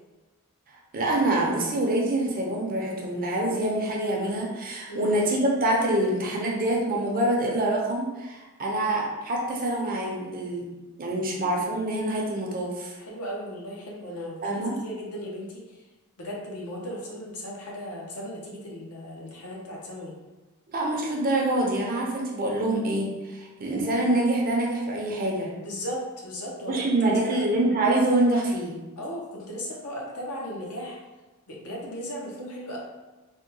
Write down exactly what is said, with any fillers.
لأ أنا بُصّي ولادي أنا سايباهم براحتهم، اللي عاوز يعمل حاجة يعملها، والنتيجة بتاعة الامتحانات ديّة ما مجرد إلا رقم. أنا حتى ثانوي عام ال يعني مش معرّفاهم إن هي نهاية المطاف، حلو أوي والله حلو، أنا في ناس فاهمة؟ كتير جدًا يا بنتي بجد بيموتوا نفسهم بسبب حاجة بسبب نتيجة ال الامتحانات بتاعة ثانوي. لأ مش للدرجة دي، أنا عارفة أنتِ باقول لهم إيه، الإنسان الناجح ده ناجح في أي حاجة، بالضبط، بالضبط، والله خُش كنت المجال لسه اللي أنت عايزه وانجح فيه. آه، كنت لسه قارئة كتاب عن النجاح ب بجد بيزرع فيهم حلو